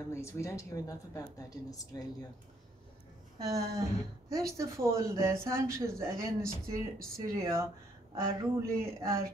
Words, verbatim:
families. We don't hear enough about that in Australia. Uh, first of all, the sanctions against Syria are really are